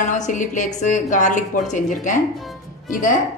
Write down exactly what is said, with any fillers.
Chilli flakes, garlic போட்டு செஞ்சிருக்கேன். இதை